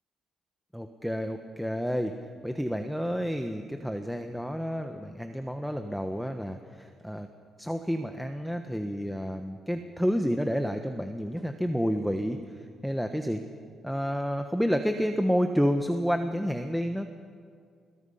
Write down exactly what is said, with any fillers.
OK, OK. Vậy thì bạn ơi, cái thời gian đó đó, bạn ăn cái món đó lần đầu á là, ờ, sau khi mà ăn á thì, ờ, cái thứ gì nó để lại trong bạn nhiều nhất ha? Cái mùi vị hay là cái gì? Ờ, không biết là cái cái cái môi trường xung quanh chẳng hạn đi, nó